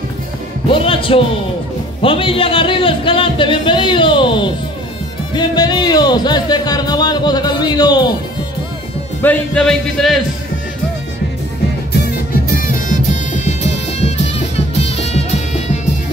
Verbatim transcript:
Borracho, familia Garrido Escalante, bienvenidos, bienvenidos a este carnaval José Calvino veinte veintitrés.